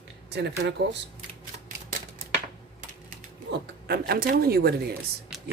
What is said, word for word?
Ten of Pentacles. Look, I'm, I'm telling you what it is.